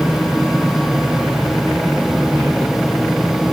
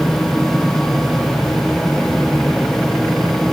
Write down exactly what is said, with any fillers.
(no speech)